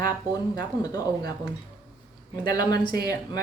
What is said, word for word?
Gapon, gapon ba to? O, gapon. Magdala man si